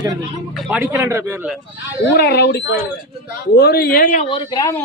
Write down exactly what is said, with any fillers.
படிக்கிறன்ற பேர்ல ஊரா ரவுடி கோயில் ஒரு ஏரியா ஒரு கிராமம்